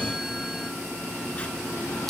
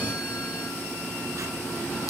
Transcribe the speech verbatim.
(no speech)